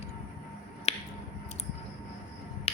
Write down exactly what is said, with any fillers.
(no speech)